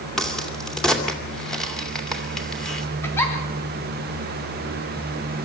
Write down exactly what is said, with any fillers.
(no speech)